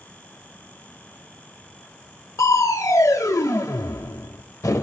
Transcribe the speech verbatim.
(no speech)